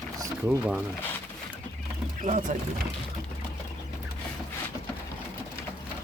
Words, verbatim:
Skubany. Wracaj tu.